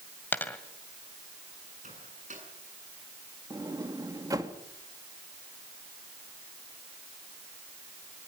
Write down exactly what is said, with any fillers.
(no speech)